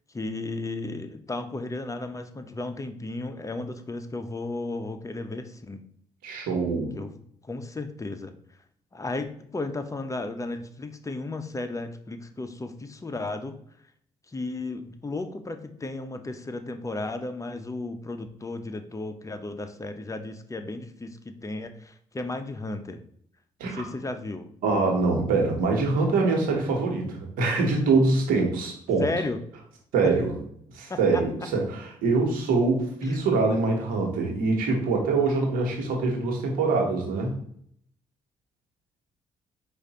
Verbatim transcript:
que tá uma correria nada, mas quando tiver um tempinho, é uma das coisas que eu vou, vou querer ver sim. Que Show. eu, com certeza. Aí, pô, a gente tá falando da, da Netflix, tem uma série da Netflix que eu sou fissurado, que louco para que tenha uma terceira temporada, mas o produtor, diretor, criador da série já disse que é bem difícil que tenha, que é Mind Hunter. Não sei se você já viu. Ah, não, pera. Mind Hunter é a minha série favorita de todos os tempos. Ponto. Sério? Sério, sério, sério. Eu sou fissurado em Mindhunter. E, tipo, até hoje eu não- eu acho que só teve duas temporadas, né?